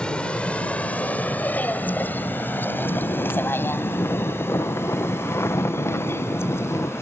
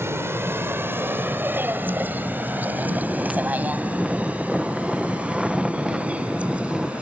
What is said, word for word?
Ayo cepet, cepet cepet cepet, bisa bahaya.